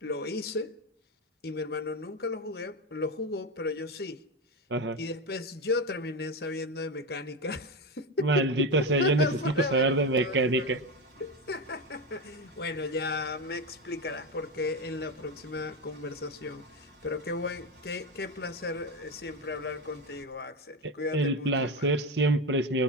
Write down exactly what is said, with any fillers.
lo hice y mi hermano nunca lo jugué, lo jugó, pero yo sí. Ajá. Y después yo terminé sabiendo de mecánica. Maldita sea, yo necesito saber de mecánica. Bueno, ya me explicarás por qué en la próxima conversación. Pero qué buen, qué, qué placer siempre hablar contigo, Axel. Cuídate El mucho, placer hermano. Siempre es mío.